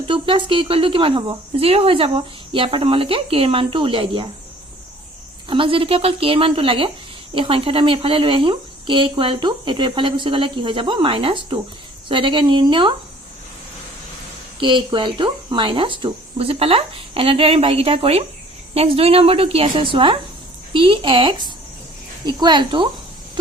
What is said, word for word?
two plus k equal to কিমান হ'ব zero হৈ যাব ইয়াৰ পৰা তোমালকে k এর মানটো উলিয়াই দিয়া আমাক যেটো অকল k এর মানটো লাগে এই সংখ্যাটা আমি এফালে লৈ আহিম k equal to এটো এফালে গুছি গলে কি হৈ যাব minus two সো এটাকে নিৰ্ণয় k equal to minus two বুজি পালা এনেদৰে আমি বাইকিটা কৰিম নেক্সট দুই নম্বৰটো কি আছে সোৱা px equal to